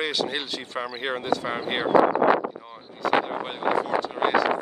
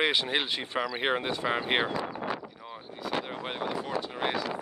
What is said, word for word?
Hill sheep farmer here on this farm here. You know, you see there by the Fortune race.